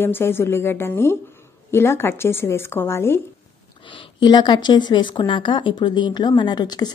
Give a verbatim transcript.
Medium size ఉల్లిగడ్డల్ని ఇలా cut చేసి వేసుకోవాలి. ఇలా కట్ చేసి వేసుకున్నాక ఇప్పుడు దీంట్లో మన రుచికి